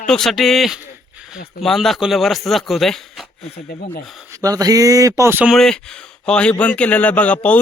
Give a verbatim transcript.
स्टॉकसाठी बांध दाखवलं, रस्ता दाखवत आहे, पण आता ही पावसामुळे हा हे बंद केलेला आहे बघा. पाऊस